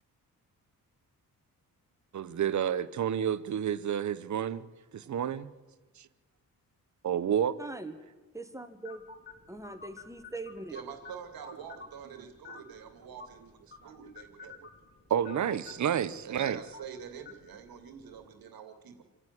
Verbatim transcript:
Did uh, Antonio do his uh, his run this morning or walk? Son, his son, they, uh-huh, they, he's saving it. Yeah, my son got a walkathon at his school today. I'm gonna walk into the school today with him. Oh, nice, nice, nice. I say that energy. I ain't gonna use it up, and then I won't keep him.